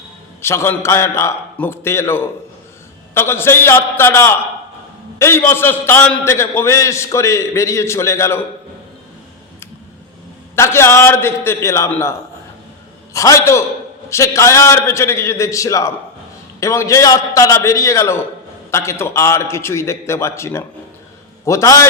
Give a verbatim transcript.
যখন কায়াটা মুক্তি এলো তখন সেই আত্মাটা এই বসস্থান থেকে প্রবেশ করে বেরিয়ে চলে গেল। তাকে আর দেখতে পেলাম না। হয়তো সে কায়ার পেছনে কিছু দেখছিলাম, এবং যে আত্মাটা বেরিয়ে গেল তাকে তো আর কিছুই দেখতে পাচ্ছি না। কোথায়